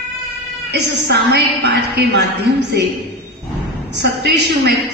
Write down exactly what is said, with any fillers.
इस सामयिक पाठ के माध्यम से सत्तेषु में